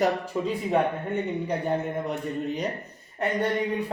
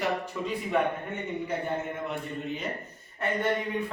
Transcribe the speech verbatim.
तब छोटी सी बात है, लेकिन इनका जान लेना बहुत ज़रूरी है। And then you will